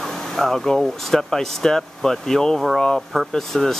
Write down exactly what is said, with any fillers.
I'll go step by step, but the overall purpose of this